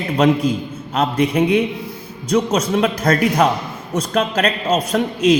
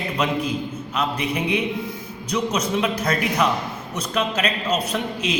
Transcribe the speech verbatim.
one की आप देखेंगे जो क्वेश्चन नंबर थर्टी था उसका करेक्ट ऑप्शन ए